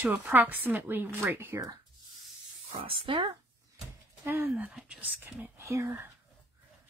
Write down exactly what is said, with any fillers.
to approximately right here. Across there. And then I just come in here